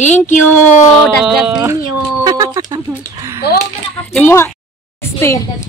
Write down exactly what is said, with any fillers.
Thank you. Oh. Dagdag ninyo. Oh, imuha. Stay.